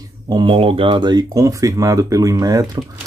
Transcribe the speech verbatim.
homologado e confirmado pelo Inmetro,